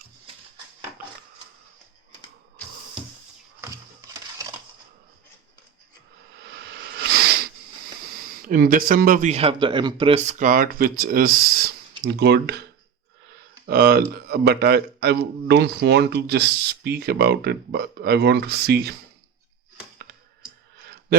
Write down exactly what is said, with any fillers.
In December, we have the Empress card, which is good. Uh, but I, I don't want to just speak about it, but I want to see. The